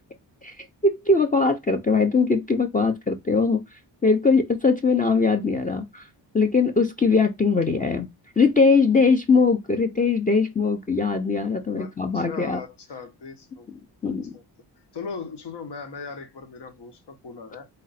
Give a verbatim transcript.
कितनी बकवास करते हो भाई, तुम कितनी बकवास करते हो। मेरे को ये- सच में नाम याद नहीं आ रहा, लेकिन उसकी भी एक्टिंग बढ़िया है। रितेश देशमुख, रितेश देशमुख, याद नहीं आ रहा था मेरे को, अब आ अच्छा गया। अच्छा, देशमुख। हम्म, अच्छा अच्छा, चलो सुनो, मैं मैं यार एक बार मेरा बॉस का कॉल आ रहा है।